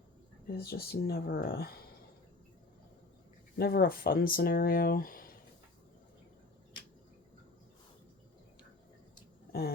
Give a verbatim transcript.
It's just never a, never a fun scenario.